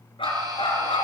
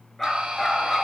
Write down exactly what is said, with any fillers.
(no speech)